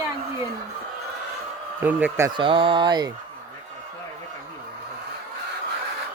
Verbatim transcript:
อย่างอื่นนุ่มเล็กตาซอย